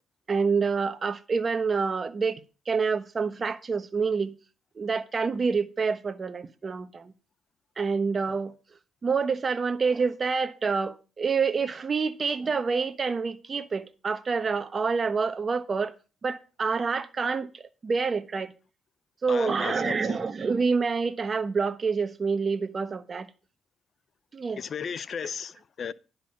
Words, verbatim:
and uh, after even uh, they can have some fractures mainly that can be repaired for the lifelong time. And uh, more disadvantage is that uh, i- if we take the weight and we keep it after uh, all our work- workout, but our heart can't bear it, right? So we might have blockages mainly because of that. Yes. It's very stress. Yeah.